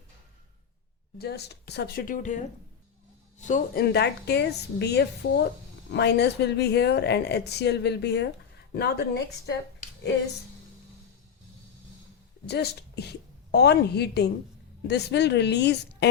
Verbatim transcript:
just substitute here. So in that case B F four minus will be here and H C l will be here. Now the next step is just on heating, this will release